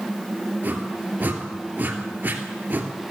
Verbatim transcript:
(no speech)